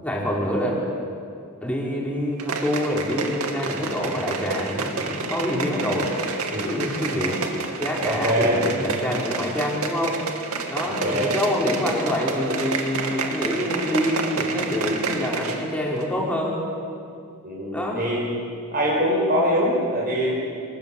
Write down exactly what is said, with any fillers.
Lại phần nữa là đi đi theo tour rồi đi ra những cái chỗ mà đại trà có gì biết rồi thì cái chuyện giá cả đại trà cũng phải chăng, đúng không? Đó, để cho quan điểm của anh như vậy thì thì nghĩ đi những cái địa điểm là anh Nha Trang vẫn tốt hơn. Đó. Thì ai cũng có yếu, tại vì